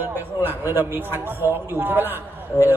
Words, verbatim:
เดินไปข้างหลังเลยเรามีคันคล้องอยู่ใช่ไหมล่ะ